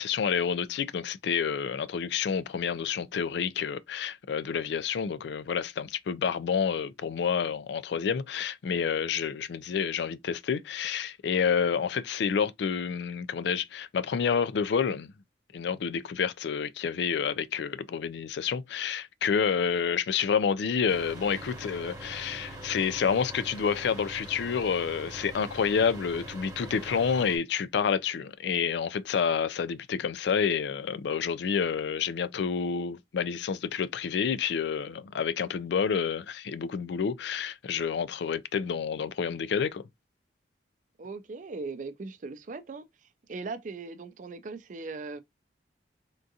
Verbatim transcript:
initiation à l'aéronautique, donc c'était euh, l'introduction aux premières notions théoriques euh, euh, de l'aviation. Donc euh, voilà, c'était un petit peu barbant euh, pour moi en, en troisième, mais euh, je, je me disais j'ai envie de tester. Et euh, en fait, c'est lors de hum, comment dirais-je, ma première heure de vol, une heure de découverte euh, qu'il y avait euh, avec euh, le brevet d'initiation, que euh, je me suis vraiment dit euh, bon, écoute, euh, c'est c'est vraiment ce que tu dois faire dans le futur. euh, c'est incroyable, t'oublies tous tes plans et tu pars là-dessus. Et en fait, ça ça a débuté comme ça. Et euh, bah aujourd'hui, euh, j'ai bientôt ma licence de pilote privé. Et puis euh, avec un peu de bol euh, et beaucoup de boulot, je rentrerai peut-être dans dans le programme des cadets, quoi. Ok, bah écoute, je te le souhaite, hein. Et là, t'es, donc ton école, c'est euh,